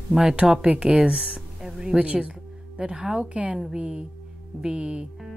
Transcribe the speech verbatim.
My topic is, which is that how can we be